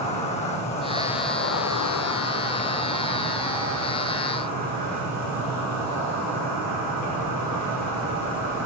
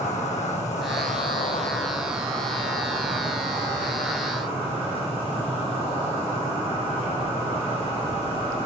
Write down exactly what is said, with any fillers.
(no speech)